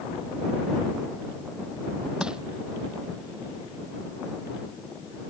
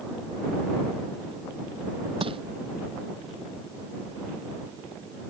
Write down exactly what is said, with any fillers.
(no speech)